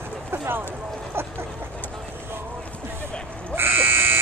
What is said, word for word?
看到了。